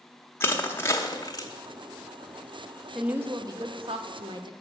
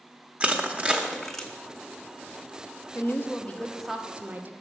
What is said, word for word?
The news will be good to talk to, my dear.